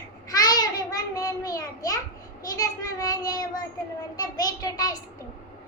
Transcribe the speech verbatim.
Hi everyone, నేను మీ ఆద్య. ఈ days మేము ఏం చేయబోతున్నాం అంటే బీట్రూట్ ఐస్ క్రీమ్.